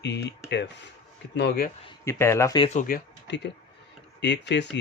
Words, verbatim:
E F कितना हो गया, ये पहला फेस हो गया, ठीक है। एक फेस